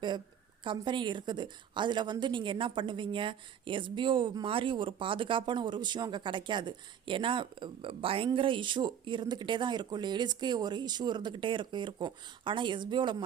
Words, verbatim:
Company இருக்குது. அதில் வந்து நீங்கள் என்ன பண்ணுவீங்க, எஸ்பிஓ மாதிரி ஒரு பாதுகாப்பான ஒரு விஷயம் அங்கே கிடைக்காது. ஏன்னா பயங்கர இஷ்யூ இருந்துக்கிட்டே தான் இருக்கும், லேடிஸ்க்கு ஒரு இஷ்யூ இருந்துக்கிட்டே இருக்கும் இருக்கும் ஆனால் எஸ்பிஓவில்